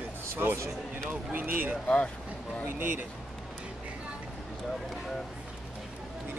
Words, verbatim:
Scorching. You know, we need it. All right. We need it.